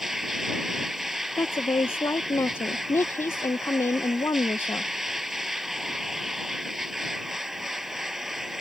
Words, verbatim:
That's a very slight matter. Make haste and come in and warm yourself.